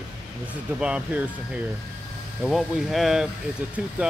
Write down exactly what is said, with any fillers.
This is Devon Pearson here. And what we have is a two thousand